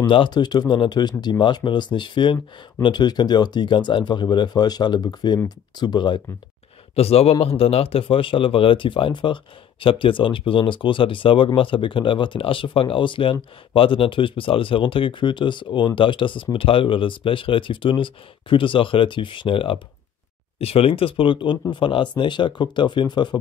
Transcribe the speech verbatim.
Im Nachtisch dürfen dann natürlich die Marshmallows nicht fehlen und natürlich könnt ihr auch die ganz einfach über der Feuerschale bequem zubereiten. Das Saubermachen danach der Feuerschale war relativ einfach. Ich habe die jetzt auch nicht besonders großartig sauber gemacht, aber ihr könnt einfach den Aschefang ausleeren, wartet natürlich bis alles heruntergekühlt ist und dadurch, dass das Metall oder das Blech relativ dünn ist, kühlt es auch relativ schnell ab. Ich verlinke das Produkt unten von Arts Nature, guckt da auf jeden Fall vorbei.